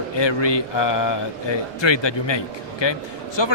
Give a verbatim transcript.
every uh, trade that you make. Okay. So for